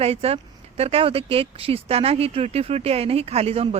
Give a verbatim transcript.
करायचं तर काय होतं, केक शिजताना ही ट्रुटी फ्रुटी आहे ना ही खाली जाऊन बस